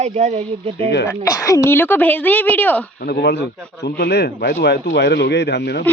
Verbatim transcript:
नीलू को भेज दो ये वीडियो। सुन तो ले भाई, तू तू वायरल हो गया, ध्यान देना।